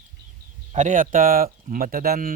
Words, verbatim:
अरे, आता मतदान